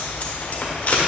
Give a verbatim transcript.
(no speech)